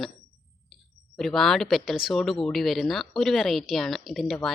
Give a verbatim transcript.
ഒരുപാട് പെറ്റൽസോട് കൂടി വരുന്ന ഒരു വെറൈറ്റിയാണ് ഇതിൻ്റെ